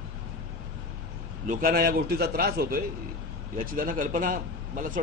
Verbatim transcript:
लोकांना या गोष्टीचा त्रास होतोय याची त्यांना कल्पना मला